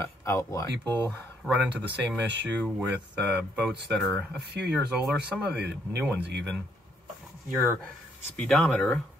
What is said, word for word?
outline. People run into the same issue with uh, boats that are a few years older, some of the new ones even. Your speedometer